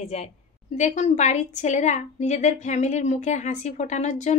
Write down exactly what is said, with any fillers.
যায়। দেখুন বাড়ির ছেলেরা নিজেদের ফ্যামিলির মুখে হাসি ফোটানোর জন্য